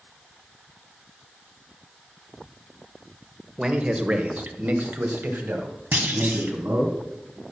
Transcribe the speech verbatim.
When it has raised, mix to a stiff dough. Make into a mold.